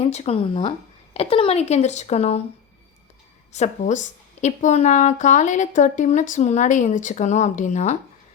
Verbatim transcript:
எந்திரிச்சுக்கணுன்னா எத்தனை மணிக்கு எந்திரிச்சுக்கணும்? சப்போஸ் இப்போது நான் காலையில் தேர்ட்டி மினிட்ஸ் முன்னாடி எழுந்திரிச்சிக்கணும் அப்படின்னா